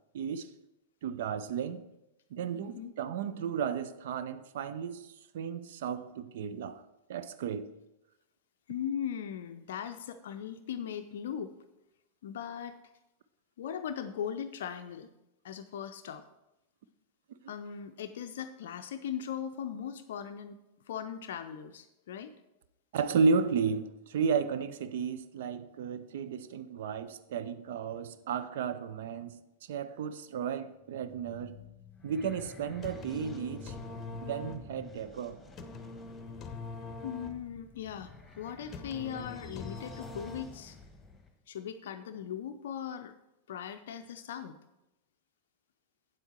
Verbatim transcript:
east to Darjeeling, then loop down through Rajasthan and finally swing south to Kerala. That's great. Hmm, that's the ultimate loop. But what about the Golden Triangle as a first stop? Um, it is a classic intro for most foreign foreign travelers, right? Absolutely. Three iconic cities like uh, three distinct vibes Delhi chaos, Agra romance, Jaipur's royal grandeur. We can spend a day in each, then head deeper. Hmm, yeah. What if we are limited to two weeks? Should we cut the loop or prioritize the south?